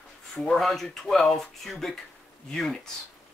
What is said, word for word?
four hundred twelve cubic units.